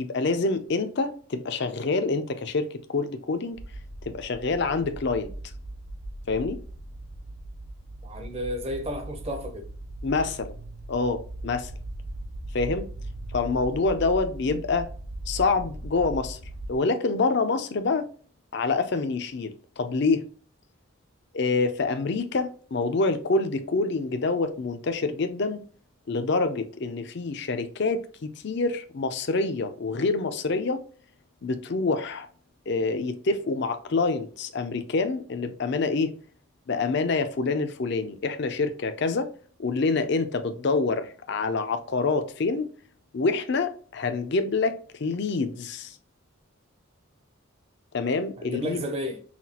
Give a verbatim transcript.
يبقى لازم انت تبقى شغال، انت كشركه كولد كولينج تبقى شغال عند كلاينت، فاهمني؟ عند زي طلعت مصطفى كده مثلا، اه مثلا، فاهم؟ فالموضوع دوت بيبقى صعب جوه مصر، ولكن بره مصر بقى على قفا من يشيل. طب ليه؟ آه في امريكا موضوع الكولد كولينج دوت منتشر جدا، لدرجة ان في شركات كتير مصرية وغير مصرية بتروح آه يتفقوا مع كلاينتس امريكان ان بامانة ايه، بامانة يا فلان الفلاني احنا شركة كذا، قول لنا انت بتدور على عقارات فين واحنا هنجيب لك ليدز. تمام؟ هنجيب لك زباين.